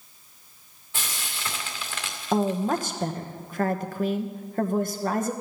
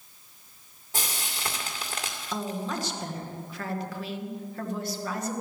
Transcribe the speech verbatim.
Oh, much better, cried the queen, her voice rising